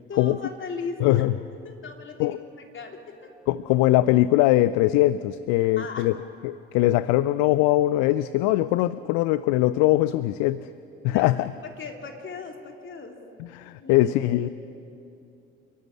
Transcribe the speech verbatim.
como, Fatalista. No me lo tiene que como, sacar. co- como en la película de trescientos, eh, que, le, Ah, que- que le sacaron un ojo a uno de ellos, que no, yo con, otro- con, otro- con el otro ojo es suficiente. ¿para qué, para qué dos? ¿Para qué dos? Eh, sí,